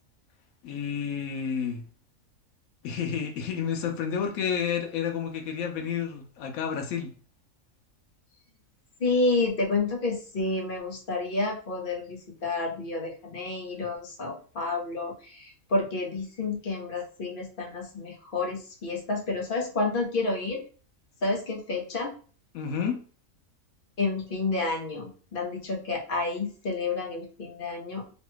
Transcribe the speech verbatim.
Y, y, y me sorprendió porque era era como que querías venir acá a Brasil. Sí, te cuento que sí, me gustaría poder visitar Río de Janeiro, Sao Paulo, porque dicen que en Brasil están las mejores fiestas, pero ¿sabes cuándo quiero ir? ¿Sabes qué fecha? Ujú. En fin de año. Me han dicho que ahí celebran el fin de año